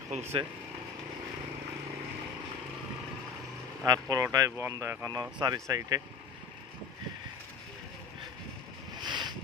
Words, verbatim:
খুলছে, আর পুরোটাই বন্ধ এখনো চারি সাইডে।